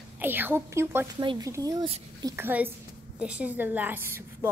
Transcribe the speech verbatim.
I hope you watch my videos because this is the last vlog.